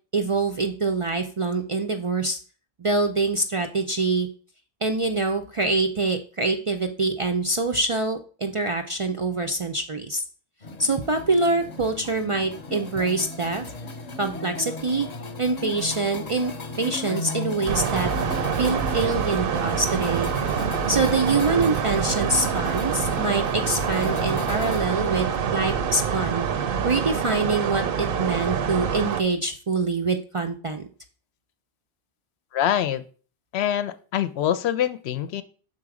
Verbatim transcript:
evolve into lifelong endeavors, building strategy, and you know, creati- creativity and social interaction over centuries. So popular culture might embrace depth, complexity, and patience in patience in ways that feel alien to us today. So the human attention spans might expand in parallel with lifespan, redefining what it meant to engage fully with content. Right. And I've also been thinking